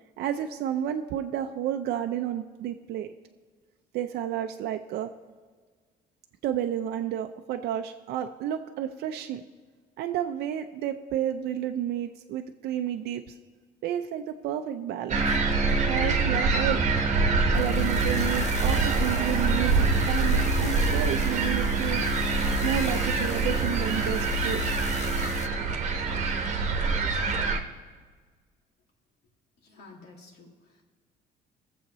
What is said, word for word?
as if someone put the whole garden on the plate. The salads like uh, tobello and uh, fatash uh, look refreshing, and the way they pair grilled meats with creamy dips feels like the perfect balance. As we are old, Aladdin is often include music, dance, and stories making it feel more like a celebration than just food. Yeah, that's true.